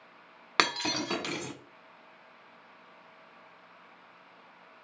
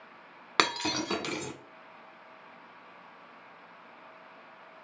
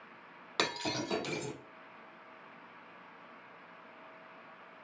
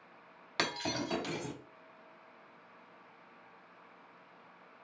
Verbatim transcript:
(no speech)